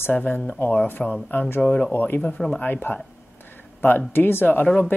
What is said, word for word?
seven or from Android or even from iPad. But these are a little bit